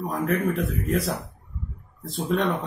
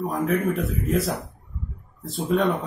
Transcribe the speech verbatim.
two hundred metres रेडियसान सगळ्या लोकांक